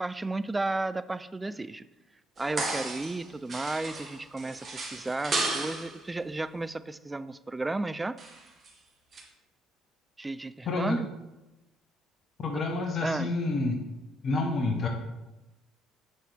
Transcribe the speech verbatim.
parte muito da, da parte do desejo. Ah, eu quero ir e tudo mais, a gente começa a pesquisar as coisas. Tu já, já começou a pesquisar alguns programas já? De, de intercâmbio? Programas assim, ah. não muito.